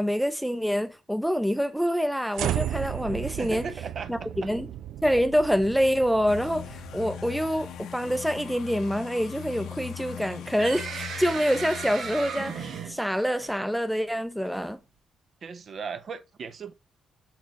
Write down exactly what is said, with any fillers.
每个新年，我不知道你会不会啦，我就看到哇，每个新年家里人家里人都很累哦，然后我我又我帮得上一点点忙，哎，就很有愧疚感，可能就没有像小时候这样傻乐傻乐的样子了。确实啊，会也是